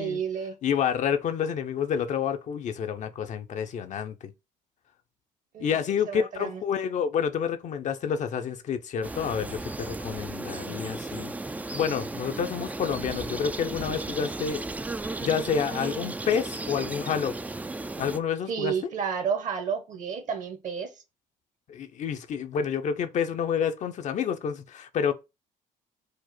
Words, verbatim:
y, Increíble. y barrer con los enemigos del otro barco, y eso era una cosa impresionante. Y Uy, así, ¿qué súper otro bacano. juego? Bueno, tú me recomendaste los Assassin's Creed, ¿cierto? A ver, yo qué te recomendaría así. Bueno, nosotros somos colombianos. Yo creo que alguna vez jugaste, ya sea algún PES o algún Halo. ¿Alguno de esos Sí, jugaste? claro, Halo jugué, también P E S. Y, y es que, bueno, yo creo que PES uno juega es con sus amigos, con sus- pero